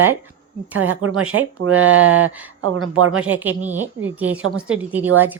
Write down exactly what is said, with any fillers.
ঠাকুরমশাই বরমশাইকে নিয়ে যে সমস্ত রীতি রেওয়াজ